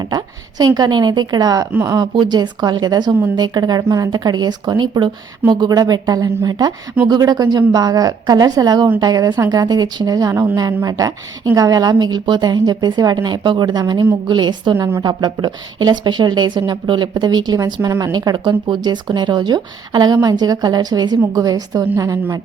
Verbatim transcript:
అనమాట. సో ఇంకా నేనైతే ఇక్కడ పూజ చేసుకోవాలి కదా, సో ముందే ఇక్కడ గడపనంతా కడిగేసుకొని ఇప్పుడు ముగ్గు కూడా పెట్టాలన్నమాట. ముగ్గు కూడా కొంచెం బాగా కలర్స్ ఎలాగో ఉంటాయి కదా, సంక్రాంతికి తెచ్చినవి చాలా ఉన్నాయన్నమాట. ఇంకా అవి అలా మిగిలిపోతాయని చెప్పేసి వాటిని అయిపోకూడదామని ముగ్గులు వేస్తున్నాను అనమాట. అప్పుడప్పుడు ఇలా స్పెషల్ డేస్ ఉన్నప్పుడు లేకపోతే వీక్లీ వన్స్ మనం అన్నీ కడుక్కొని పూజ చేసుకునే రోజు అలాగా మంచిగా కలర్స్ వేసి ముగ్గు వేస్తూ ఉన్నాను అనమాట.